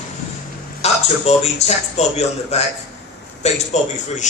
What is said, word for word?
Up to Bobby, tapped Bobby on the back, begged Bobby for his